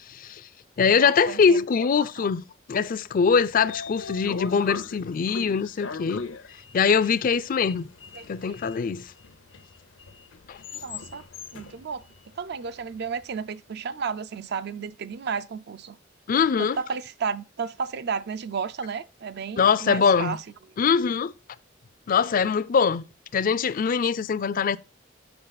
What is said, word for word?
E aí eu já até fiz curso, essas coisas, sabe? De curso de, de bombeiro civil, não sei o quê. E aí eu vi que é isso mesmo, que eu tenho que fazer isso. Nossa, muito bom. Eu também gostei muito de biomedicina, foi tipo um chamado, assim, sabe? Eu me dediquei demais com o curso. Uhum. Tanta felicidade, tanta facilidade, né? A gente gosta, né? É bem Nossa, é mais bom. fácil. Uhum. Nossa, é muito bom. Que a gente, no início, assim, quando tá na